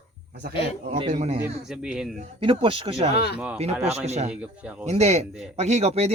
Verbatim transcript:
Masakit. Eh, open mo na yan. Ibig sabihin, pinupush ko siya. Pinupush ko siya. Higop siya. Hindi. Pag higaw, pwede